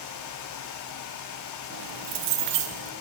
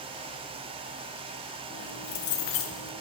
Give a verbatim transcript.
(no speech)